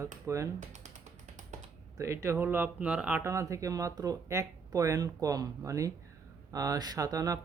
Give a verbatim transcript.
point, তো এটা হলো আপনার আট আনা থেকে মাত্র এক পয়েন্ট কম, মানে সাত আনা